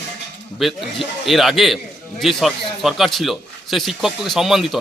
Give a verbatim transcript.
এর আগে যে সরকার ছিল সে শিক্ষককে সম্মান দিত